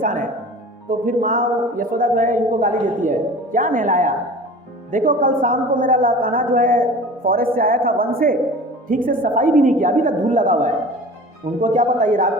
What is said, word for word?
है। तो फिर माँ यशोदा जो है इनको गाली देती है, क्या नहलाया, देखो कल शाम को मेरा कान्हा जो है फॉरेस्ट से आया था वन से, ठीक से सफाई भी नहीं किया, अभी तक धूल लगा हुआ है। उनको क्या पता ये रात